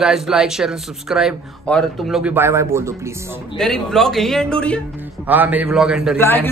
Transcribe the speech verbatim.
Guys like share and subscribe, और तुम लोग भी बाय बाय बोल दो प्लीज। तेरी ब्लॉग यही एंड हो रही है? हाँ मेरी ब्लॉग एंड हो रही है।